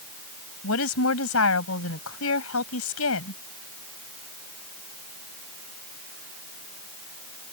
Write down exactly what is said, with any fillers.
What is more desirable than a clear, healthy skin?